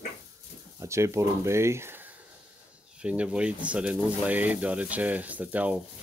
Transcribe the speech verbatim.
acei porumbei, fiind nevoiți să renunț la ei deoarece stăteau